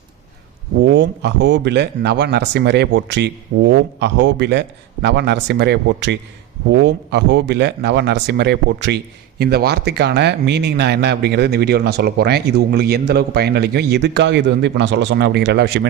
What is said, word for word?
ஓம் அஹோபில நவ நரசிம்மரே போற்றி. ஓம் அஹோபில நவ நரசிம்மரே போற்றி. ஓம் அஹோபில நவ நரசிம்மரே போற்றி. இந்த வார்த்தைக்கான மீனிங் நான் என்ன அப்படிங்கிறது இந்த வீடியோவில் நான் சொல்ல போகிறேன். இது உங்களுக்கு எந்த அளவுக்கு பயனளிக்கும், எதுக்காக இது வந்து இப்போ நான் சொல்ல சொன்னேன் அப்படிங்கிற எல்லா விஷயமே